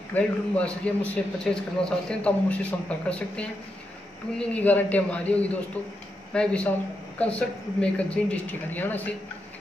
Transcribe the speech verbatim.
Well tune से मुझसे purchase करना चाहते हैं तो आप मुझसे संपर्क कर सकते हैं। ट्यूनिंग की गारंटी हमारी होगी दोस्तों। मैं विशाल कंस्ट्रक्ट मेकर जी डिस्ट्रिक्ट हरियाणा से।